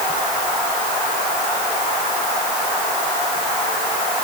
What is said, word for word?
(no speech)